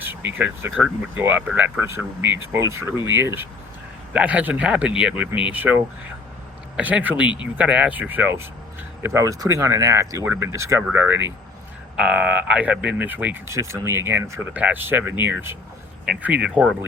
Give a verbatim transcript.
because the curtain would go up and that person would be exposed for who he is. That hasn't happened yet with me. So essentially, you've got to ask yourselves, if I was putting on an act, it would have been discovered already. Uh, I have been this way consistently again for the past seven years and treated horribly.